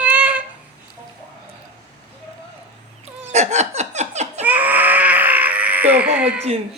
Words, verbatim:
కోపం వచ్చింది.